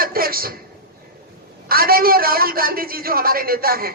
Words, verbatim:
अध्यक्ष आदरणीय राहुल गांधी जी जो हमारे नेता हैं,